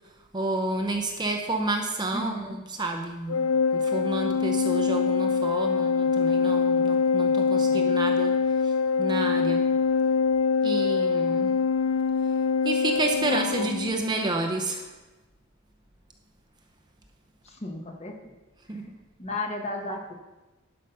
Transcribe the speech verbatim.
ou nem sequer formação, sabe, formando pessoas de alguma forma, também não não, não estão conseguindo nada na área, e, e fica a esperança de dias melhores. Sim, com certeza. Na área das